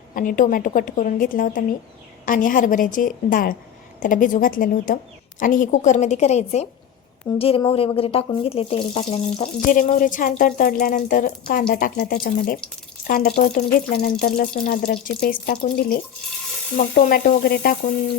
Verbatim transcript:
आणि tomato cut करून घेतला होता मी आणि हरभऱ्याची डाळ त्याला भिजू घातलेलं होतं आणि हे कुकरमध्ये करायचे. जिरे मोहरे वगैरे टाकून घेतले. तेल टाकल्यानंतर जिरे मोहरे छान तडतडल्यानंतर कांदा टाकला. त्याच्यामध्ये कांदा परतून घेतल्यानंतर लसूण अद्रकची पेस्ट टाकून दिली. मग टोमॅटो वगैरे टाकून